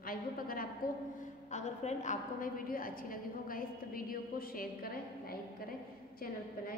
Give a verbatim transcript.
I hope अगर आपको अगर फ्रेंड आपको मेरी वीडियो अच्छी लगी हो गाइस तो वीडियो को शेयर करें, लाइक करें, चैनल पर लाइक